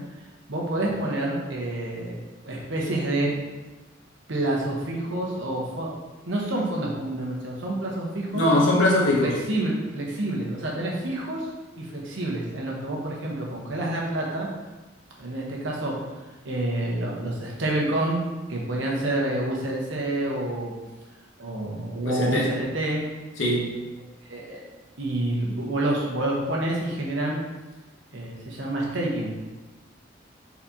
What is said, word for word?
vos podés poner eh, especies de plazos fijos o no son fondos comunes de inversión, son plazos fijos. No, son plazos fijos. Flexibles, flexibles. O sea, tenés fijos y flexibles. En los que vos, por ejemplo, congelás la plata, en este caso eh, los, los stablecoins, que podrían ser U S D C o, o U S D T. Sí. Eh, y vos los, vos los pones y generan, eh, se llama staking.